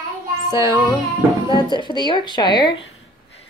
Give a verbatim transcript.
So that's it for the Yorkshire.